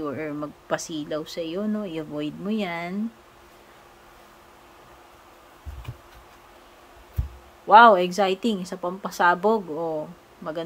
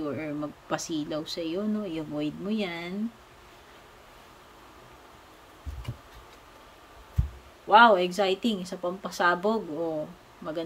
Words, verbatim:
or magpasilaw sa iyo, no? I-avoid mo yan. Wow, exciting. Sa pampasabog. Oh, maganda.